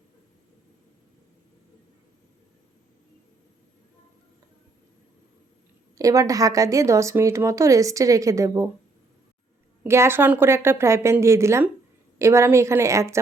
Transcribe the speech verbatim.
এবার ঢাকা দিয়ে দশ মিনিট মতো রেস্টে রেখে দেব। গ্যাস অন করে একটা ফ্রাই প্যান দিয়ে দিলাম। এবার আমি এখানে এক